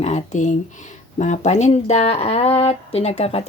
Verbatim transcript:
ating mga paninda at pinagkakataon